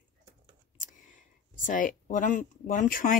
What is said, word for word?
So what I'm what I'm trying